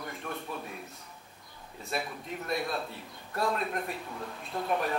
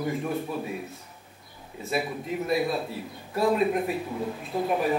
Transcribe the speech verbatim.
Os dois poderes, executivo e legislativo, Câmara e Prefeitura, estão trabalhando